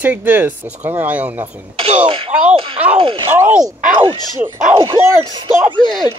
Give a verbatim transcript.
Take this. Disclaimer, I own nothing. Oh, ow, ow, ow, ouch. Ow, Clark, stop it.